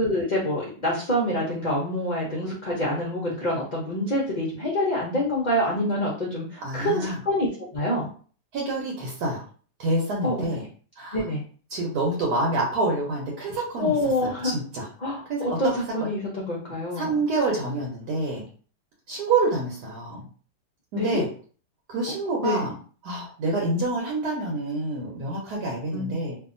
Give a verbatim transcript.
그 이제 뭐 낯섦이라든가 업무에 능숙하지 않음 혹은 그런 어떤 문제들이 좀 해결이 안 된 건가요? 아니면은 어떤 좀 큰 아. 사건이 있었나요? 해결이 됐어요. 어 됐었는데 네. 네네. 지금 너무 또 마음이 아파오려고 하는데 큰 사건이 어. 있었어요 진짜. 큰 사 어떤 어떤 큰 사건 사건이 있었던 걸까요? 삼 개월 전이었는데 신고를 당했어요. 네? 근데 그 어 네. 신고가 아 내가 인정을 한다면은 명확하게 음. 알겠는데